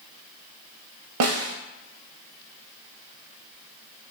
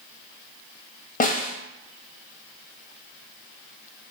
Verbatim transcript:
(no speech)